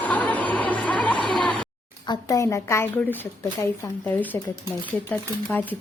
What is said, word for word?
आता आहे ना काय घडू शकतं काही सांगता येऊ शकत नाही. शेतातून भाजी